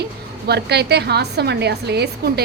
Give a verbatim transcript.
work అయితే హాస్యం అండి, అసలు వేసుకుంటే